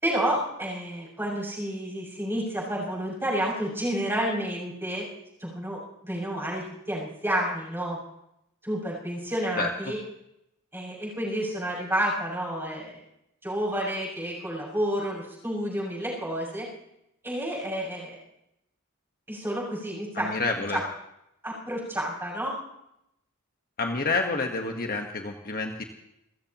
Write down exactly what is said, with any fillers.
Però, ehm, quando si si inizia a far volontariato generalmente sono bene o male tutti anziani, no, super Certo. pensionati, e e quindi io sono arrivata, no, ehm, giovane che col lavoro, lo studio, mille cose e, ehm, mi sono così iniziata Ammirevole. approccia approcciata, no? Ammirevole, devo dire anche complimenti